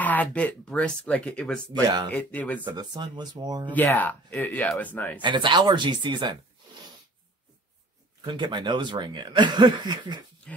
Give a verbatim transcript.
tad bit brisk. Like, it was, like, yeah. it, it was... But the sun was warm. Yeah. It, yeah, it was nice. And it's allergy season. Couldn't get my nose ring in.